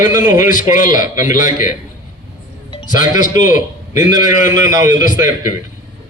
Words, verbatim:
ಹೋಲಿಸಿಕೊಳ್ಳಲ್ಲ ನಮ್ಮ ಇಲಾಖೆ. ಸಾಕಷ್ಟು ನಿಂದನೆಗಳನ್ನ ನಾವು ಎದುರಿಸ್ತಾ ಇರ್ತೀವಿ.